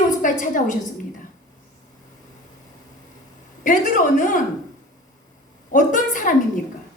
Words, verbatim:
호수까지 찾아오셨습니다. 베드로는 어떤 사람입니까?